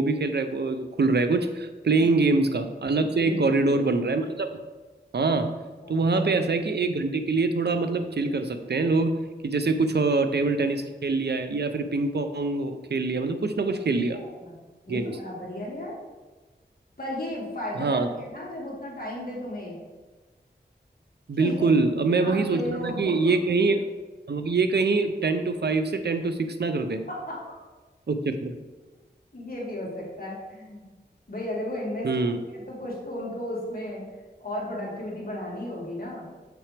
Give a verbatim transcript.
भी खेल रहा है, खुल रहा है कुछ प्लेइंग गेम्स का, अलग से एक कॉरिडोर बन रहा है मतलब। हाँ, तो वहाँ पे ऐसा है कि एक घंटे के लिए थोड़ा मतलब चिल कर सकते हैं लोग, कि जैसे कुछ टेबल टेनिस खेल लिया है या फिर पिंग पोंग खेल लिया, मतलब कुछ ना कुछ खेल लिया गेम्स। हाँ बढ़िया है यार। पर ये फायदा तो है हाँ, ना जब उतना टाइम दे तुम्हें कि बिल्कुल। अब मैं वही हाँ सोच खेल रहा था लो कि तो। ये कहीं ये कहीं टेन टू फाइव से टेन टू सिक्स ना कर दें उस चक्कर में। ये भी हो सकता है भाई, अगर वो इन्वेस्ट हम्म। करेंगे तो कुछ तो उनको उसमें और प्रोडक्टिविटी बढ़ानी होगी ना।